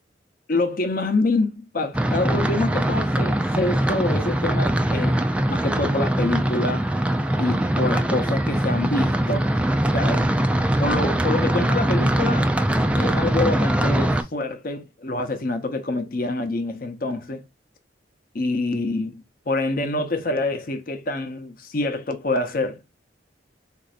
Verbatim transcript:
Lo que más me impactó, porque una cosa es que sé todo ese tema, eh, más que todo por las películas y por las cosas que se han visto. O sea, por lo, por lo que cuenta la película, estuvo bastante fuerte los asesinatos que cometían allí en ese entonces. Y por ende no te sabría decir qué tan cierto puede ser.